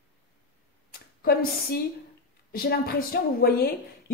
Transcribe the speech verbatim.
Comme si, j'ai l'impression, vous voyez,